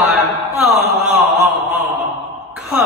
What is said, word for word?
啊啊啊啊！看。